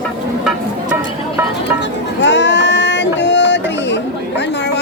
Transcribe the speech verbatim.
One, two, three. One more.